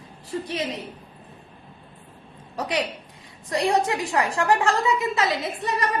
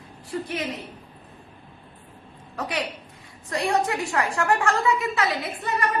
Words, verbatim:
শুকিয়ে নেই। ওকে, সো এই হচ্ছে বিষয়। সবাই ভালো থাকেন, তাহলে নেক্সট লাইভে